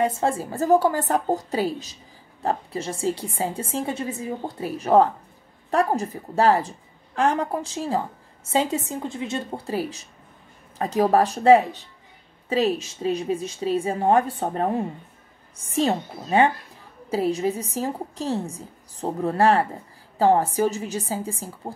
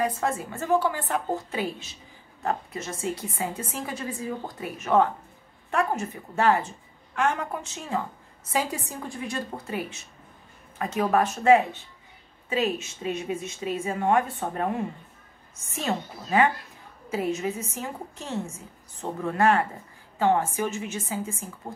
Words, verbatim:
se fazer. Mas eu vou começar por três, tá? Porque eu já sei que cento e cinco é divisível por três. Ó, tá com dificuldade? Arma a continha, ó. cento e cinco dividido por três. Aqui eu baixo dez. três. três vezes três é nove, sobra um. cinco, né? três vezes cinco, quinze. Sobrou nada. Então, ó, se eu dividir cento e cinco por